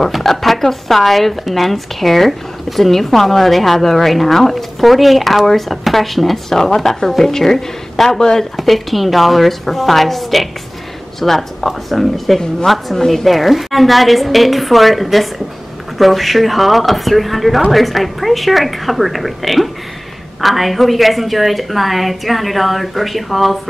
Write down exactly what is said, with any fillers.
A pack of five men's care. It's a new formula they have out right now. forty-eight hours of freshness, so I bought that for Richard. That was fifteen dollars for five sticks. So that's awesome. You're saving lots of money there. And that is it for this grocery haul of three hundred dollars. I'm pretty sure I covered everything. I hope you guys enjoyed my three hundred dollar grocery haul for